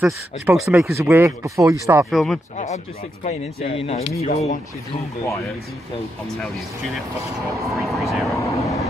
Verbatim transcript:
that's I, supposed to make us work before you start filming. I, I'm just explaining so yeah, you know. If you're quiet, I'll tell you. Juliet Foxtrot three three zero.